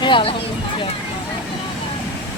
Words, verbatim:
Ya, alhamdulillah.